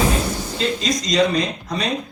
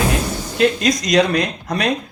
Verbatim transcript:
हैं कि इस ईयर में हमें